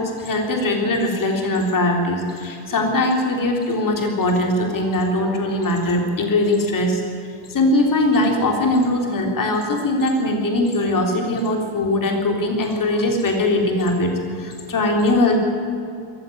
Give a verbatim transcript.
Health is regular reflection of priorities. Sometimes we give too much importance to things that don't truly matter, increasing stress. Simplifying life often improves health. I also feel that maintaining curiosity about food and cooking encourages better eating habits. Trying new health